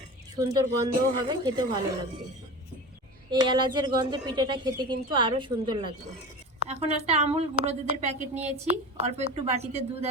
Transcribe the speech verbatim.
সুন্দর গন্ধও হবে, খেতেও ভালো লাগবে। এই এলাচের গন্ধে পিঠাটা খেতে কিন্তু আরও সুন্দর লাগবে। এখন একটা আমুল গুঁড়ো দুধের প্যাকেট নিয়েছি, অল্প একটু বাটিতে দুধ